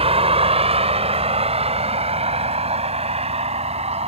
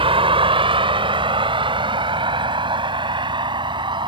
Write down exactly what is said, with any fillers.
(no speech)